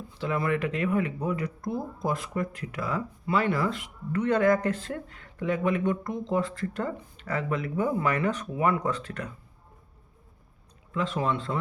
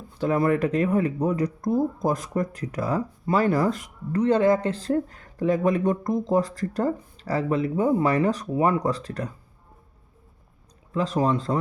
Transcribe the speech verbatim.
তাহলে আমরা এটাকে এইভাবে লিখবো যে two cos square theta minus দুই আর এক এসছে, তাহলে একবার লিখবো টু কস থিটা, একবার লিখবো minus one cos theta plus one সমান